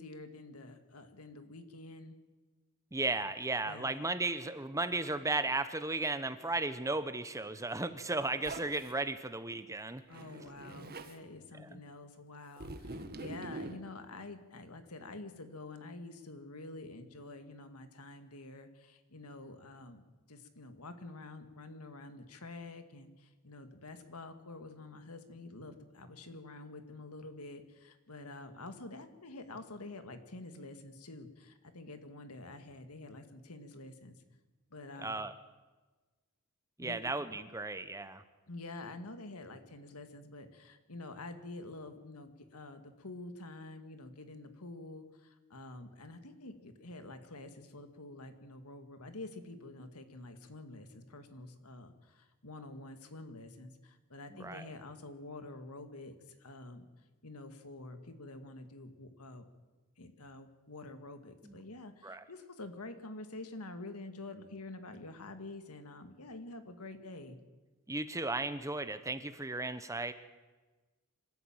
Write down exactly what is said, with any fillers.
easier than the, uh, than the weekend. Yeah, yeah. Yeah. Like Mondays, Mondays are bad after the weekend, and then Fridays nobody shows up. So I guess they're getting ready for the weekend. Oh wow, that is Yeah. something else. Wow. Yeah, you know, I, I like I said, I used to go and I used to really enjoy, you know, my time there, you know, um, just, you know, walking around, running around the track and, you know, the basketball court was on my husband. He loved to, I would shoot around with him a little bit. But uh, also that they had also they had like tennis lessons too. I think at the one that I had, they had like some tennis lessons. But um Uh, yeah, yeah, that would be great. Yeah. yeah, I know they had like tennis lessons, but you know, I did love, you know, g- uh, the pool time, you know, get in the pool. Um, and I think they g- had like classes for the pool, like, you know, row rope. I did see people, you know, taking like swim lessons, personal, uh, one-on-one swim lessons, but I think they Right. had also water aerobics, um, you know, for people that want to do, uh, i- uh, water aerobics. But yeah, Right. this was a great conversation. I really enjoyed hearing about your hobbies, and um, yeah, you have a great day. You too. I enjoyed it. Thank you for your insight.